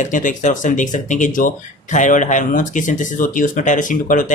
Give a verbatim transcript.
तो एक तरफ से हम देख सकते हैं कि जो थायराइड हार्मोन्स की सिंथेसिस होती है उसमें टायरोसिन टू कॉल होता है।